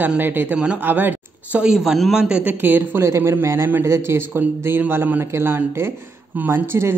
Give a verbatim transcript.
Sunlight అయితే మనం avoid. So ఈ వన్ మంత్ అయితే కేర్ఫుల్ అయితే మీరు మేనేజ్మెంట్ అయితే చేసుకోండి. దీనివల్ల మనకి ఎలా అంటే మంచి